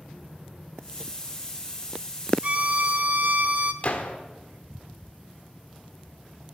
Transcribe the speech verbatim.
(no speech)